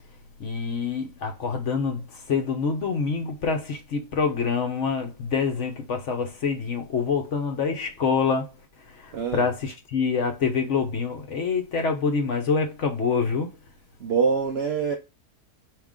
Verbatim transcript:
E acordando cedo no domingo para assistir programa, desenho que passava cedinho, ou voltando da escola para Ah, assistir a T V Globinho. Eita, era bom demais, ou época boa, viu? bom, né?